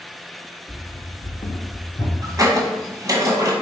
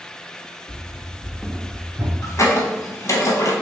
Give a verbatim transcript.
(no speech)